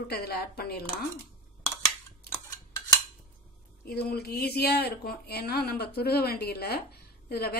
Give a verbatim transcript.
இதில் ஆட் பண்ணிடலாம். இது உங்களுக்கு ஈஸியாக இருக்கும், ஏன்னா நம்ம துருக வேண்டியில்லை. இதில்